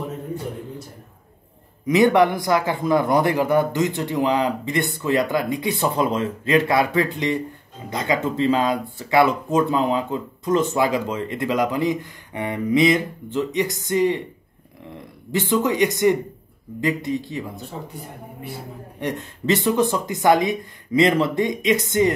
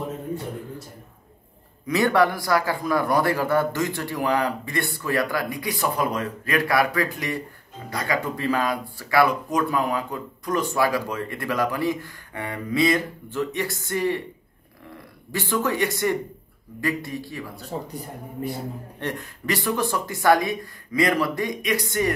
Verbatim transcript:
Mayor बालन शाह काठमाडौँमा रहँदै गर्दा दुईचोटि उहाँ विदेशको यात्रा निकै सफल भयो। रेड कार्पेटले ढाका टोपीमा कालो कोटमा उहाँको ठुलो स्वागत भयो। यति बेला पनि मेयर जो एक सय विश्वको एक सय व्यक्ति के भन्छ शक्तिशाली मेयर ए विश्वको शक्तिशाली मेयर मध्ये एक सय